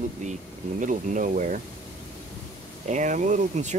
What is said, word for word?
absolutely in the middle of nowhere, and I'm a little concerned